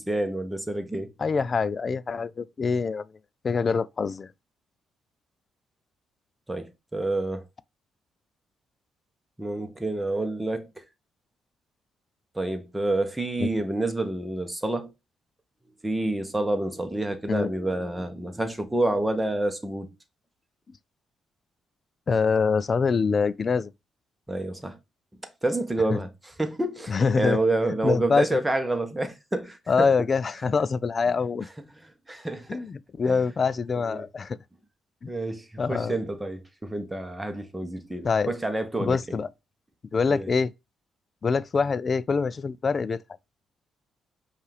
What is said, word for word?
سيان ولا سمك ايه؟ اي حاجه اي حاجه ايه يعني، كده كده اجرب حظي يعني. طيب آه ممكن اقول لك. طيب آه في بالنسبة للصلاة، في صلاة بنصليها كده مم. بيبقى ما فيهاش ركوع ولا سجود. آه صلاه الجنازه. ايوه صح، أنت لازم تجاوبها. يعني لو لو ما ما جاوبتهاش ينفعش. يبقى في حاجة غلط. ايوه كده ناقصه في الحياه عموما. دي ما ينفعش دي ما. ماشي، خش آه. انت. طيب شوف انت، هات لي فوازير تاني، طيب خش عليا بتقولك بص ايه. بقى، بيقول لك ماشي. ايه، بيقول لك في واحد ايه كل ما يشوف الفرق بيضحك.